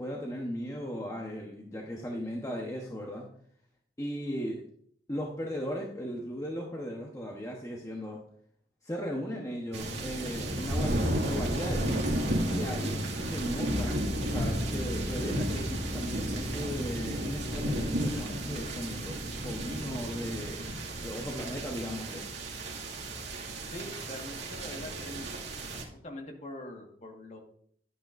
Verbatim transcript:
voy a tener miedo a él, ya que se alimenta de eso, ¿verdad? Y los perdedores, el club de los perdedores todavía sigue siendo, se reúnen ellos eh, en una guardia de y ahí se nombran, o sea, que se ve que también eh, un extraterrestre sobrino de, de otro planeta, digamos. Sí, realmente se revela que justamente por, por lo